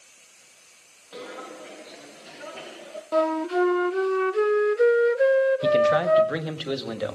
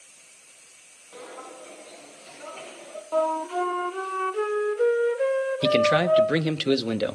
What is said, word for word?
He contrived to bring him to his window.